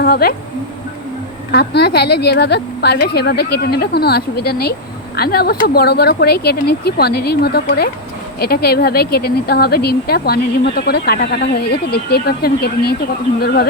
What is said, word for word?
হবে। আপনারা চাইলে যেভাবে পারবে সেভাবে কেটে নেবে, কোনো অসুবিধা নেই। আমি অবশ্য বড় বড় করেই কেটে নিচ্ছি, পনিরের মতো করে। এটাকে এভাবেই কেটে নিতে হবে। ডিমটা পনিরের মতো করে কাটা কাটা হয়ে গেছে, দেখতেই পাচ্ছি আমি কেটে নিয়েছি কত সুন্দরভাবে।